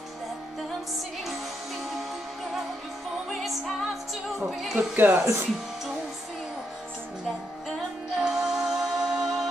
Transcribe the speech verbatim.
Oh, good girl.